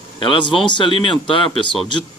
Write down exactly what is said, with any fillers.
Elas vão se alimentar, pessoal, de